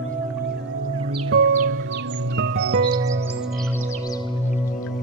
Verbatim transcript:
(no speech)